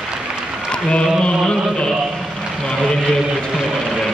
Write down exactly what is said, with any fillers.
まあなんとかまあオリンピック